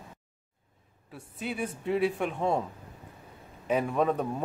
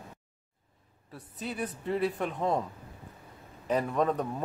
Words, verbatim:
to see this beautiful home and one of the